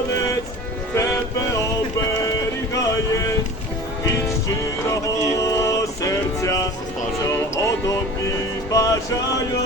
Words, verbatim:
Тебе оберігає від щирого серця, чого тобі бажаю.